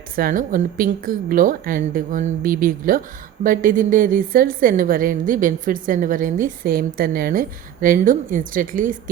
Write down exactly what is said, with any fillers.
ആണ്, ഒന്ന് pink glow and ഒന്ന് ബി ബി ഗ്ലോ. ബട്ട് ഇതിൻ്റെ റിസൾട്ട്സ് എന്ന് പറയുന്നത്, ബെനിഫിറ്റ്സ് എന്ന് പറയുന്നത് സെയിം തന്നെയാണ്. രണ്ടും ഇൻസ്റ്റൻ്റ്ലി